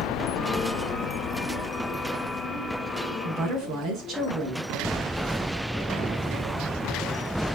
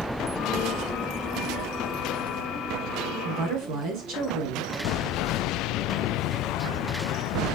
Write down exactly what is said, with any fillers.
Butterflies children.